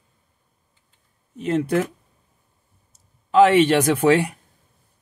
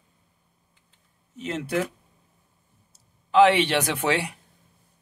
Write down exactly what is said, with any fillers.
Y enter. Ahí ya se fue.